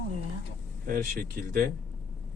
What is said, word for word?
her şekilde